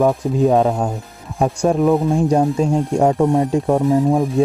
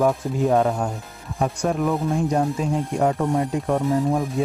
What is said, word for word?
Box भी आ रहा है। अक्सर लोग नहीं जानते हैं कि ऑटोमेटिक और मैनुअल गियर